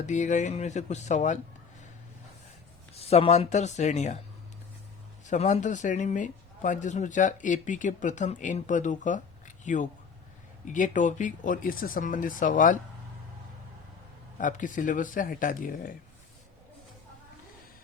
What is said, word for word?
दिए गए इनमें से कुछ सवाल। समांतर श्रेणियां। समांतर श्रेणी में पाँच दशमलव चार एपी के प्रथम एन पदों का योग, ये टॉपिक और इससे संबंधित सवाल आपके सिलेबस से हटा दिए गए।